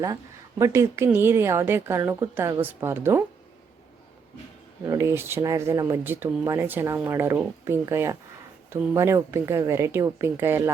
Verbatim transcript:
But ಇದಕ್ಕೆ ನೀರು ಯಾವುದೇ ಕಾರಣಕ್ಕೂ ತಾಗಿಸ್ಬಾರ್ದು. ನೋಡಿ ಎಷ್ಟು ಚೆನ್ನಾಗಿರುತ್ತೆ. ನಮ್ಮ ಅಜ್ಜಿ ತುಂಬಾ ಚೆನ್ನಾಗಿ ಮಾಡೋರು ಉಪ್ಪಿನಕಾಯಿ, ತುಂಬಾ ಉಪ್ಪಿನಕಾಯಿ, ವೆರೈಟಿ ಉಪ್ಪಿನಕಾಯಿ ಎಲ್ಲ